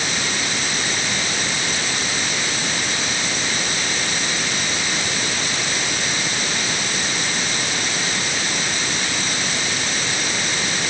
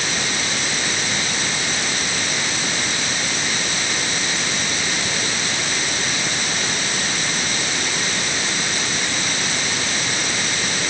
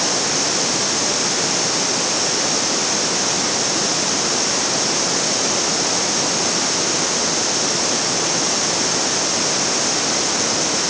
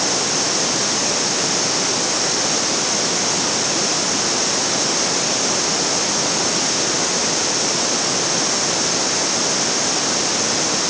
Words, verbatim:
(no speech)